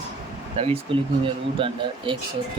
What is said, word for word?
तब इसको लिखेंगे रूट अंडर एक्स और